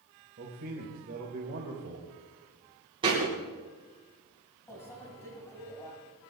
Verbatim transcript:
Oh, Phoenix, that'll be wonderful.